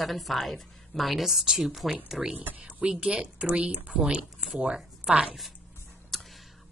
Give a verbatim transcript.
seven five minus two point three. We get three point four five.